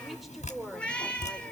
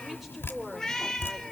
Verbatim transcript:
Reach to board.